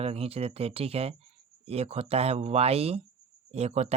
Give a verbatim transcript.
खींच देते हैं, ठीक है। एक होता है वाई, एक होता है